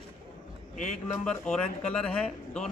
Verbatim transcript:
एक number orange colour है, दो